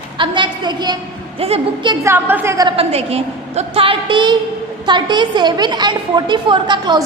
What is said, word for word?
अब नेक्स्ट देखिए, जैसे बुक के एग्जाम्पल से अगर अपन देखें तो thirty thirty seven and forty four का क्लोज